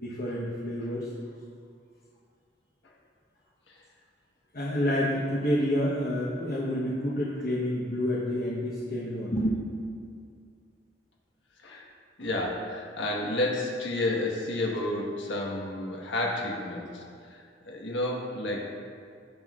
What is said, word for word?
different flavors. Uh, like today, Ria uh, uh, will be quoted claiming blue at the end is ten lottery. Yeah, and let's trea- see about some hair treatments. Uh, you know, like